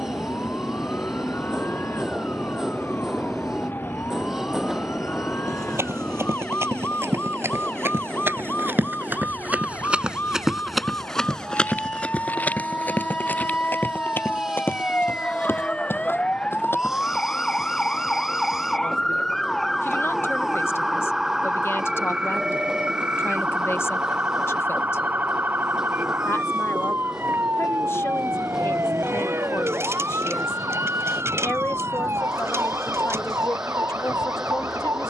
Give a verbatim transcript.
Various forms of government provided with which all sorts of competent